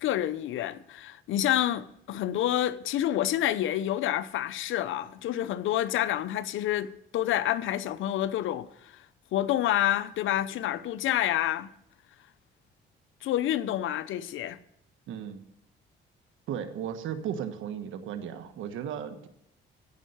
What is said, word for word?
个人意愿。你像很多，其实我现在也有点儿法式了，就是很多家长他其实都在安排小朋友的各种活动啊，对吧？去哪儿度假呀，做运动啊这些。嗯，对，我是部分同意你的观点啊。我觉得